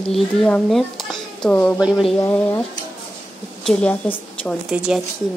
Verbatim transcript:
ली दी हमने तो बड़ी बढ़िया है यार। चलिए आके छोड़ते जाती